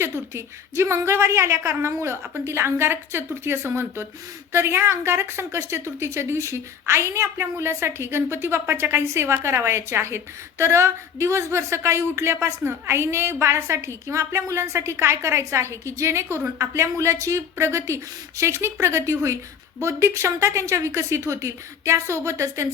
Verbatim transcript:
चतुर्थी जी मंगळवारी आल्या कारणामुळं आपण तिला अंगारक चतुर्थी असं म्हणतो. तर ह्या अंगारक संकष्ट चतुर्थीच्या दिवशी आईने आपल्या मुलासाठी गणपती बाप्पाच्या काही सेवा करावयाच्या आहेत. तर दिवसभर सकाळी उठल्यापासनं आईने बाळासाठी किंवा आपल्या मुलांसाठी काय करायचं आहे की जेणेकरून आपल्या मुलाची प्रगती, शैक्षणिक प्रगती होईल, बौद्धिक क्षमता त्यांच्या विकसित होतील, त्यासोबतच त्यांचं